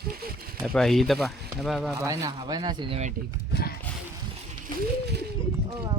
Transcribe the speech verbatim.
apa hit apa apa apa apa na apa na cinematic